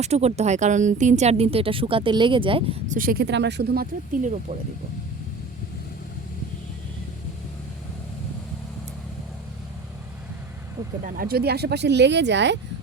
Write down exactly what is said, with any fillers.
কষ্ট করতে হয়, কারণ তিন চার দিন তো এটা শুকাতে লেগে যায়। তো সেক্ষেত্রে আমরা শুধুমাত্র তিলের ওপরে দিব। ওকে ডান। আর যদি আশেপাশে লেগে যায়